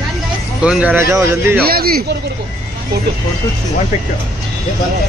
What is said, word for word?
कौन जा रहा है? जाओ जल्दी जाओ। Photo photo one picture.